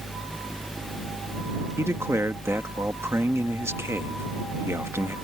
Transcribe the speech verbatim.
He declared that while praying in his cave, he often